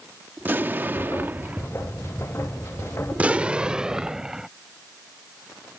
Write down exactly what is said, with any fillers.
(no speech)